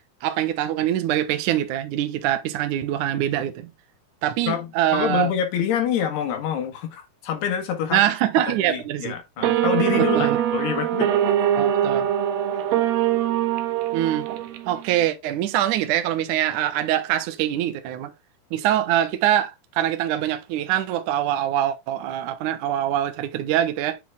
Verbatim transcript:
apa yang kita lakukan ini sebagai passion gitu ya. Jadi kita pisahkan jadi dua hal yang beda gitu. Tapi kalau uh, belum punya pilihan nih ya mau nggak mau sampai dari satu hal. Iya benar sih. Ya, tahu diri dulu lah. Hmm, oke. Okay. Misalnya gitu ya, kalau misalnya uh, ada kasus kayak gini gitu kayak misal uh, kita karena kita nggak banyak pilihan waktu awal-awal uh, apa namanya awal-awal cari kerja gitu ya.